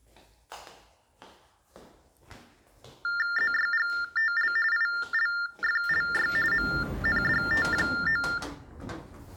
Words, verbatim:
(no speech)